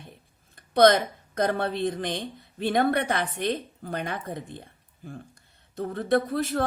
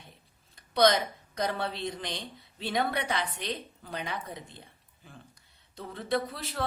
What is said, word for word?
है, पर कर्मवीर ने विनम्रता से मना कर दिया। तो वृद्ध खुश हुआ